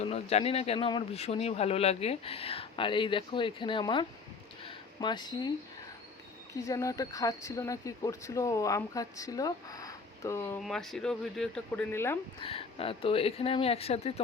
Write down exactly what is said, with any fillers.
জানি না কেন আমার ভীষণই ভালো লাগে। আর এই দেখো এখানে আমার মাসি কি যেন একটা খাচ্ছিল না কি করছিল, আম খাচ্ছিল, তো মাসিরও ভিডিও একটা করে নিলাম। তো এখানে আমি একসাথে